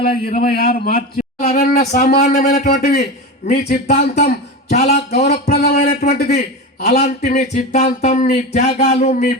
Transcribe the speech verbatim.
ఇరవై ఆరు మార్చి అనన్న సామాన్యమైనటువంటిది మీ సిద్ధాంతం చాలా గౌరవప్రదమైనటువంటిది అలాంటి మీ సిద్ధాంతం మీ త్యాగాలు మీ